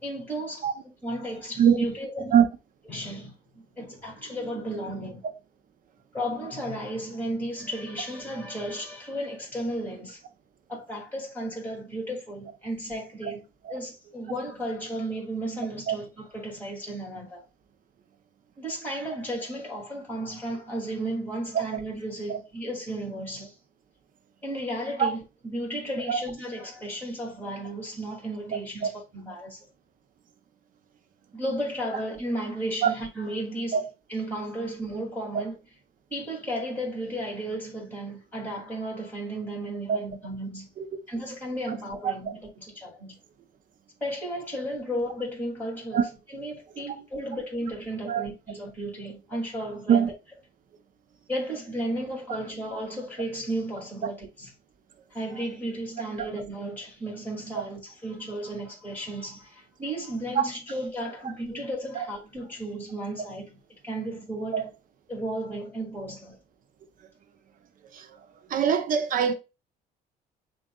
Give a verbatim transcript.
In those kind of context, beauty is about tradition. It's actually about belonging. Problems arise when these traditions are judged through an external lens. A practice considered beautiful and sacred is one culture may be misunderstood or criticized in another. This kind of judgment often comes from assuming one standard is is universal. In reality, beauty traditions are expressions of values, not invitations for comparison. Global travel and migration have made these encounters more common. People carry their beauty ideals with them, adapting or defending them in new environments. And this can be empowering, but also challenging. Especially when children grow up between cultures, they may feel pulled between different definitions of beauty, unsure of where they fit. Yet, this blending of culture also creates new possibilities. Hybrid beauty standard emerge, mixing styles, features, and expressions. These blends show that beauty doesn't have to choose one side, it can be fluid, evolving, and personal. I like that I